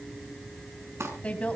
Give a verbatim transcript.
they built